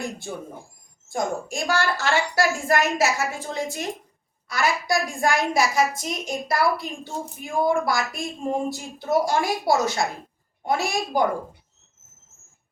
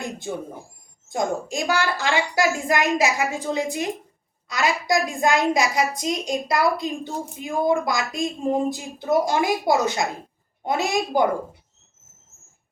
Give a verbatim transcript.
জন্য। চলো এবার আর একটা ডিজাইন দেখাতে চলেছি, আর একটা ডিজাইন দেখাচ্ছি। এটাও কিন্তু পিওর বাটিক মোম চিত্র, অনেক বড় শাড়ি, অনেক বড়।